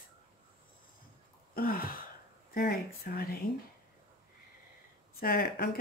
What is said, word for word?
Oh, very exciting. So I'm going